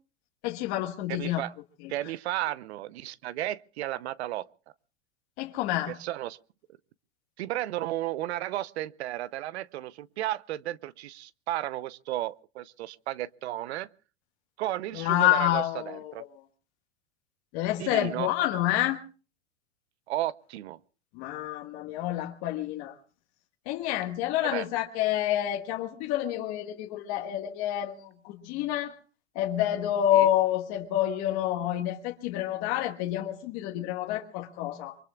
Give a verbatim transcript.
E ci fa lo che mi, sconticino a fa- tutti. che mi fanno gli spaghetti alla matalotta, E com'è? che sono... sp- Ti prendono un- una ragosta intera, te la mettono sul piatto e dentro ci sparano questo, questo spaghettone con il sugo d'aragosta dentro. Wow! Deve essere Divino, buono, eh? ottimo. Mamma mia, ho l'acquolina. E niente, allora mi Eh, sa che chiamo subito le mie, co- le mie colle- eh, le mie, mm, cugine e sì. vedo se vogliono in effetti prenotare e vediamo subito di prenotare qualcosa.